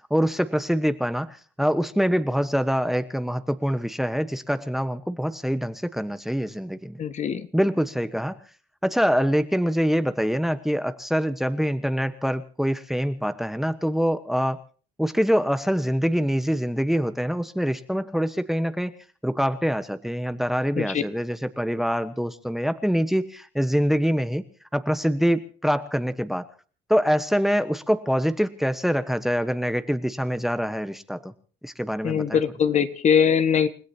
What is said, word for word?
और उससे प्रसिद्धि पाना अ, उसमें भी बहुत ज़्यादा एक महत्वपूर्ण विषय है, जिसका चुनाव हमको बहुत सही ढंग से करना चाहिए ज़िंदगी में। जी। बिल्कुल सही कहा। अच्छा, लेकिन मुझे ये बताइए ना कि अक्सर जब भी इंटरनेट पर कोई फ़ेम पाता है ना, तो वो अ, उसकी जो असल ज़िंदगी, निजी ज़िंदगी होते हैं ना, उसमें रिश्तों में थोड़ी-सी कहीं न कहीं रुकावटें आ जाती हैं या दरारें भी आ जी। जाती हैं। जैसे परिवार, दोस्तों में या अपनी निजी ज़िंदगी में ही अ, प्रसिद्धि प्राप्त करने के बाद। तो ऐसे में उसको पॉज़िटिव कैसे रखा जाए अगर नेगेटिव दिशा में जा रहा है रिश्ता तो? इसके बारे में हुँ, बताएँ थोड़ा? बिल्कुल देखिए नहीं